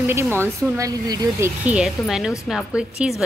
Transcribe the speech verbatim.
मेरी मॉनसून वाली वीडियो देखी है तो मैंने उसमें आपको एक चीज़